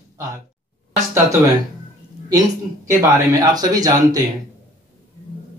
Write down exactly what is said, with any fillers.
पांच तत्व हैं, इनके बारे में आप सभी जानते हैं।